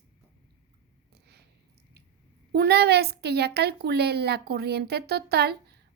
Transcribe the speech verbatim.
Una vez que ya calculé la corriente total,